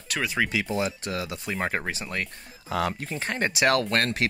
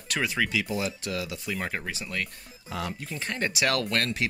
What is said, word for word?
two or three people at uh, the flea market recently. Um, you can kind of tell when people